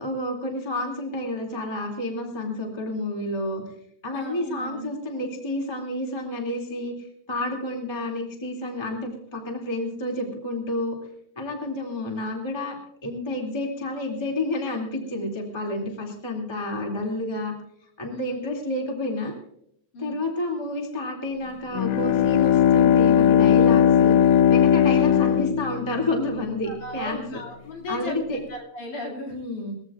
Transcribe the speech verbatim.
ఒక కొన్ని సాంగ్స్ ఉంటాయి గదా! చాలా ఫేమస్ సాంగ్స్ 'ఒక్కడు' మూవీలో అవన్నీ సాంగ్స్ అవునవును. వస్తే నెక్స్ట్ ఈ సాంగ్, ఈ సాంగ్ అనేసి పాడుకుంటా నెక్స్ట్ ఈ సాంగ్ అంటే పక్కన ఫ్రెండ్స్‌తో చెప్పుకుంటూ అలా కొంచెం నాకు గూడా ఎంత ఎక్సైట్ చాలా ఎక్సైటింగ్‌గానే అనిపిచ్చింది చెప్పాలంటే. ఫస్ట్ అంతా డల్‌గా అంత హ్మ్. ఇంట్రెస్ట్ లేకపోయినా హ్మ్. తర్వాత మూవీ స్టార్ట్ అయినాక ఒక్కో సీన్ వస్తుంటే వాళ్ళ డైలాగ్స్ వెనక డైలాగ్స్ అందిస్తా ఉంటారు కొంతమంది ఆ! ఫాన్స్. అవునా! ముందే ఆల్రెడీ తె చెప్పేసారు డైలాగు. హ్మ్.